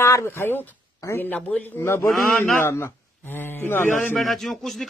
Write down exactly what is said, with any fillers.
यार भी खायूं ये ना बोली ना बोली ना ना ना बैठा क्यों कुछ